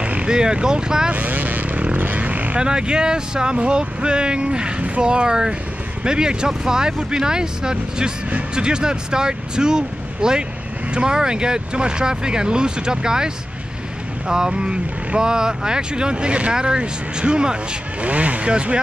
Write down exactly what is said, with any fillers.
the uh, gold class, and I guess I'm hoping for maybe a top five would be nice, not just to just not start too late tomorrow and get too much traffic and lose the top guys. Um, but I actually don't think it matters too much because we have